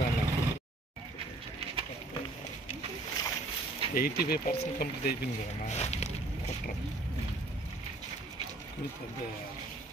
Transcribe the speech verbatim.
Eighty five percent complete అయిపోయింది కదా మా కుట్ర.